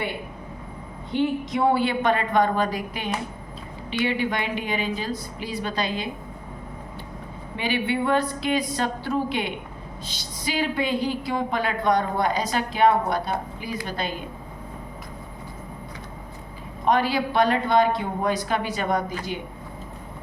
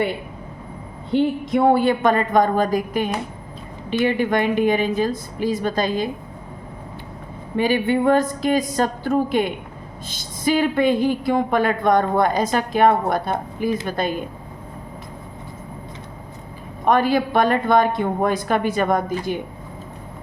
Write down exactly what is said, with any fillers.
ही क्यों ये पलटवार हुआ, देखते हैं। Dear divine, dear angels, please बताइए। मेरे व्यूवर्स के शत्रु के सिर पे ही क्यों पलटवार हुआ, ऐसा क्या हुआ था, प्लीज़ बताइए। और ये पलटवार क्यों हुआ, इसका भी जवाब दीजिए।